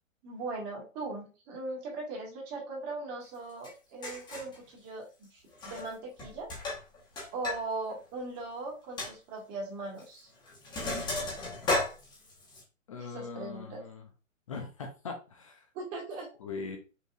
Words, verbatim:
Bueno, tú, mm, ¿qué prefieres? ¿Luchar contra un oso eh, con un cuchillo de mantequilla o un lobo con tus propias manos? Esas preguntas. Ah. Uy.